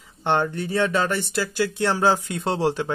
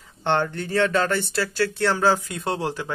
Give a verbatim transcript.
আর linear data structure কি আমরা FIFO বলতে পারি।